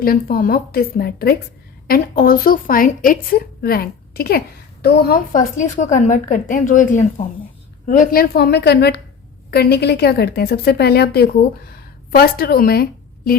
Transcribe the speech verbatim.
echelon form of this matrix and also find its rank. ठीक है, तो हम फर्स्टली इसको कन्वर्ट करते हैं रो echelon फॉर्म में. रो echelon फॉर्म में कन्वर्ट करने के लिए क्या करते हैं, सबसे पहले आप देखो फर्स्ट रो में